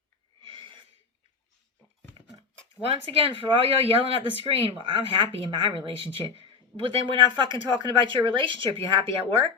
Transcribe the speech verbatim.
Once again, for all y'all yelling at the screen, well, I'm happy in my relationship. But then we're not fucking talking about your relationship. You happy at work?